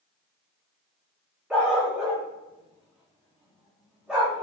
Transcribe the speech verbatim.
(no speech)